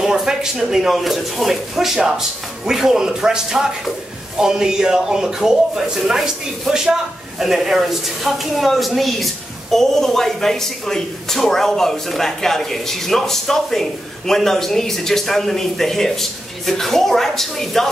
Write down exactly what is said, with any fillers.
more affectionately known as atomic push-ups. We call them the press tuck on the, uh, on the core, but it's a nice deep push-up, and then Erin's tucking those knees all the way basically to her elbows and back out again. She's not stopping when those knees are just underneath the hips. The core actually does